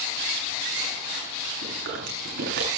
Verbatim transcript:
(no speech)